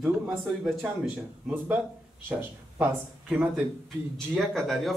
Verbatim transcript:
دو مساوی به چند میشه؟ مثبت شش. پس قیمت پی جی یک دریافت